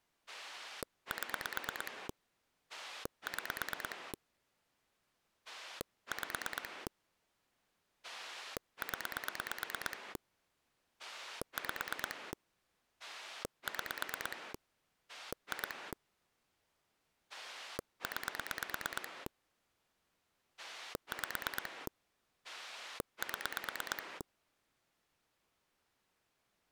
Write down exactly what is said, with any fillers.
(no speech)